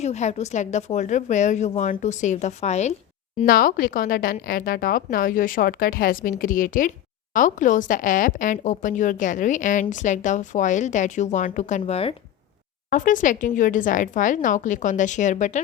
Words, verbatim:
you have to select the folder where you want to save the file. Now click on the done at the top. Now your shortcut has been created. Now close the app and open your gallery and select the file that you want to convert. After selecting your desired file, now click on the share button.